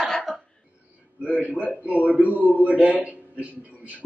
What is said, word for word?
Vừa ngồi đu vừa đen.